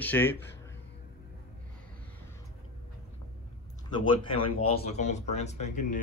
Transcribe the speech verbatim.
shape. The wood paneling walls look almost brand spanking new.